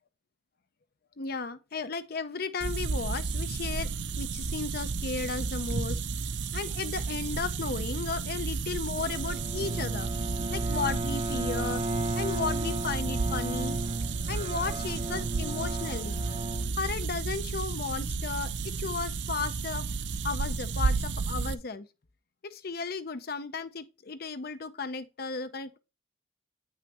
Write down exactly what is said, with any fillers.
Yeah, eh, like every time we watch, we share which scenes are scared us the most, and at the end of knowing uh, a little more about each other, like what we fear, and what we find it funny, and what shakes us emotionally. Horror doesn't show monster; it shows us parts of ourselves, parts of ourselves. It's really good. Sometimes it it able to connect uh, connect